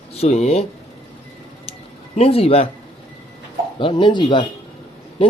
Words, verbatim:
ဆိုရင်နှင်းစီပန်းနော်နှင်းစီပန်းနှ